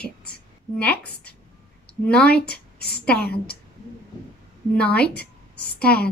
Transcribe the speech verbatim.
Next, nightstand. Nightstand.